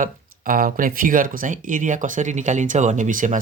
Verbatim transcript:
कुनै फिगरको चाहिँ एरिया कसरी निकालिन्छ भन्ने विषयमा